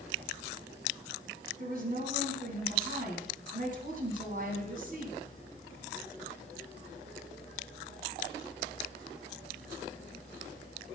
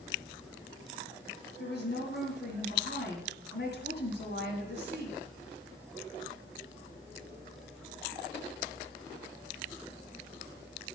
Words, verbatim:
There was no room for him behind, and I told him to lie under the seat.